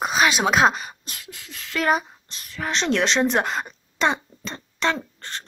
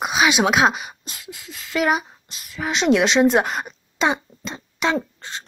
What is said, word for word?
看什么看？虽虽然虽然是你的身子，但但但